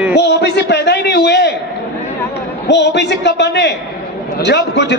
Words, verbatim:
वो ओबीसी पैदा ही नहीं हुए, वो ओबीसी कब बने? जब गुजरात